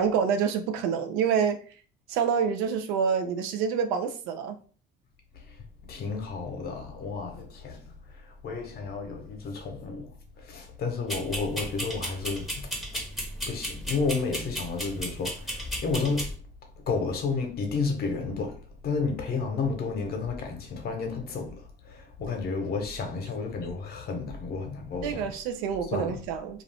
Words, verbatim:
养狗那就是不可能，因为相当于就是说你的时间就被绑死了。挺好的，我的天呐，我也想要有一只宠物，但是我我我觉得我还是不行，因为我每次想到就是说，因为我说狗的寿命一定是比人短，但是你培养那么多年跟它的感情，突然间它走了，我感觉我想一下我就感觉我很难过很难过。这个事情我不能想。